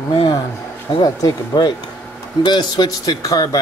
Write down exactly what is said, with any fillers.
Man, I gotta take a break. I'm gonna switch to carbide.